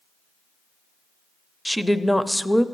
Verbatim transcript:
She did not swoop